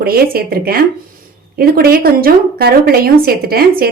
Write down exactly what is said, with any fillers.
கூடயே சேர்த்துருக்கேன். இது கூடயே கொஞ்சம் கருவேப்பிலையும் சேர்த்துட்டேன்.